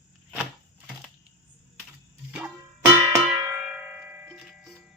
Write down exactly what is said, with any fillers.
(no speech)